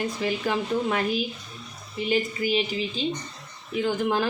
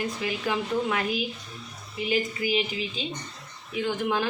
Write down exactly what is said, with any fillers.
Friends, welcome to Mahi village creativity. ఈరోజు మనం